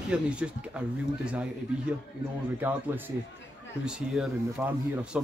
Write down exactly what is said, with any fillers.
here and he's just got a real desire to be here, you know, regardless of who's here and if I'm here or some